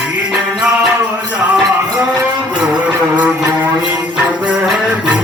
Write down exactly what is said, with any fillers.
(no speech)